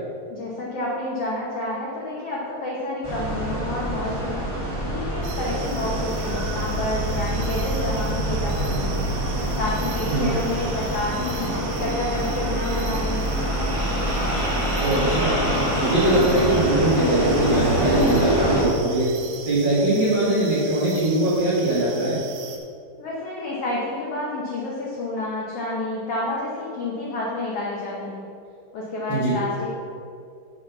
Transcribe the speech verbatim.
जैसा कि आपने ये जानना चाहा है, तो देखिए अब तो कई सारी कंपनियां और मॉल जो हैं, उनमें इस तरह के बॉक्स होते हैं जहाँ पर ब्रांड लेबल इस्तेमाल किए जा सकते हैं। साथ ही देखिए उनमें चेतावनी या डर रखे बिना लगाने हैं। मुझे लगता है कि ज़रूर जैसे कि आपने ये बताया मुझे रिसाइक्लिंग के बाद इलेक्ट्रॉनिक चीज़ों का क्या किया जाता है? वैसे रिसाइकलिंग के बाद इन चीज़ों से सोना, चांदी, तांबा जैसी कीमती धातुएं निकाली जाती हैं। उसके बाद जी। प्लास्टिक